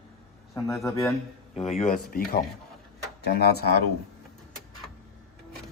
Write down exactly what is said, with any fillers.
像在这边有个 U S B 孔，将它插入。